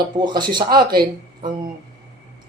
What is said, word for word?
po kasi sa akin, ang